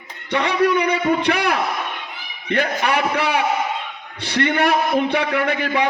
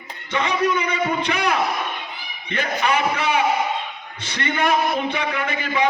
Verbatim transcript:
जहां भी उन्होंने पूछा, ये आपका सीना ऊंचा करने की बात